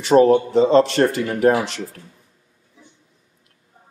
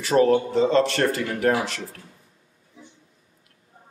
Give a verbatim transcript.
control the upshifting and downshifting.